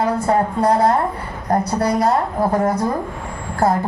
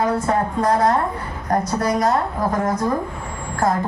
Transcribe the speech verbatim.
చేస్తున్నారా? ఖచ్చితంగా ఒకరోజు కాటు